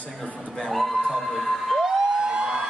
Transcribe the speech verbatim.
Singer from the band One Republic.